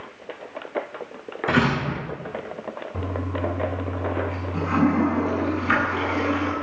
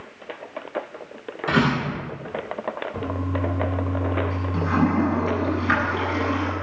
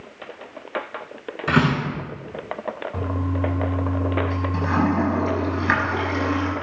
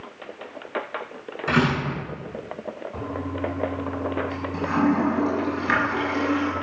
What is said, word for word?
(no speech)